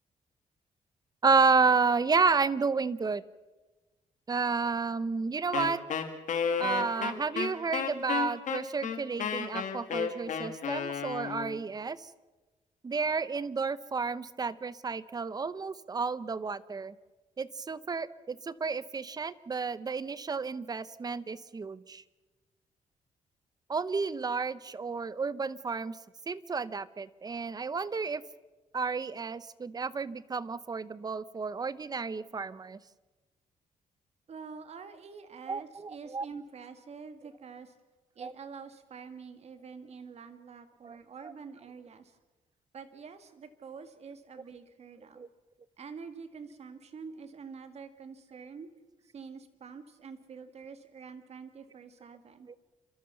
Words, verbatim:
Uh, yeah, I'm doing good. Um, you know what? Uh, have you heard about recirculating aquaculture systems or R E S? They're indoor farms that recycle almost all the water. It's super it's super efficient, but the initial investment is huge. Only large or urban farms seem to adapt it, and I wonder if R E S could ever become affordable for ordinary farmers. Well, R E S is impressive because it allows farming even in landlocked or urban areas. But yes, the cost is a big hurdle. Energy consumption is another concern since pumps and filters run twenty-four seven.